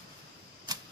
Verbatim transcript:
(no speech)